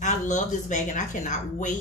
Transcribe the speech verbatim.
I love this bag and I cannot wait